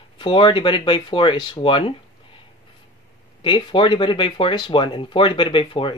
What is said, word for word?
four divided by four is one. Okay, four divided by four is one, and four divided by four